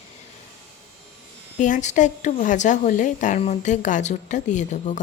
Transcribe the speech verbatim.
পেঁয়াজটা একটু ভাজা হলে তার মধ্যে গাজরটা দিয়ে দেবো।